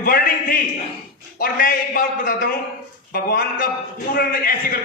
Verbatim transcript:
Wording थी। और मैं एक बात बताता हूं, भगवान का पूर्ण ऐसे